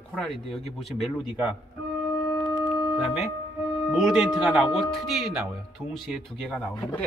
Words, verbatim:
코랄인데 여기 보시면 멜로디가 그 다음에 몰덴트가 나오고 트릴이 나와요. 동시에 두 개가 나오는데